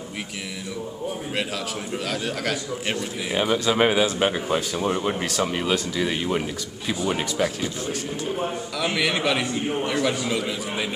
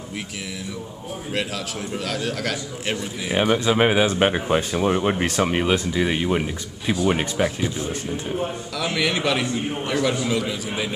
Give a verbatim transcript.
Weekend, Red Hot Chili Peppers. I, just, I got everything. Yeah, but, so maybe that's a better question. What would be something you listen to that you wouldn't ex people wouldn't expect you to be listening to? I mean, anybody who, everybody who knows me, they know.